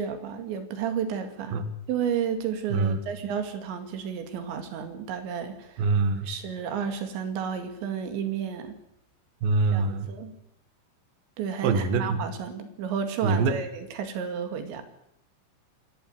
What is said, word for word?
这样吧，也不太会带饭，嗯因为就是在嗯学校食堂其实也挺划算的，大概嗯是二十三刀一份意面这样嗯，子，对，还哦，你们那还蛮划算的。然后吃完再你们那开车回家。